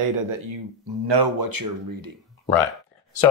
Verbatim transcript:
data that you know what you're reading. Right.